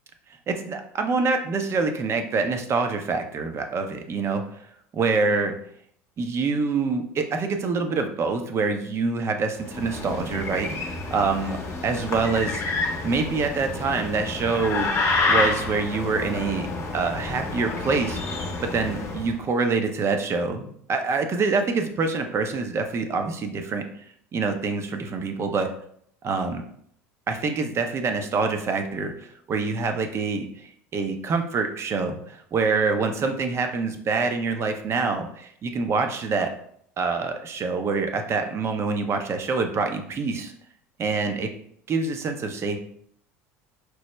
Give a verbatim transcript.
It's n I will not necessarily connect that nostalgia factor of of it, you know, where you it I think it's a little bit of both where you have that sense of nostalgia, right? Um, as well as maybe at that time, that show was where you were in a, uh, happier place, but then you correlated to that show. I I 'cause it I think it's person to person, it's definitely obviously different, you know, things for different people, but, um, I think it's definitely that nostalgia factor where you have, like, a a comfort show where when something happens bad in your life now, you can watch that, uh, show where at that moment when you watch that show, it brought you peace, and it gives a sense of safe